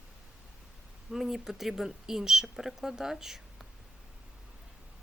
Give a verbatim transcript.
Мені потрібен інший перекладач.